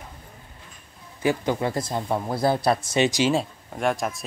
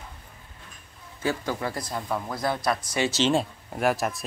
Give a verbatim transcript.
Tiếp tục là cái sản phẩm con dao chặt xê chín này, con dao chặt xê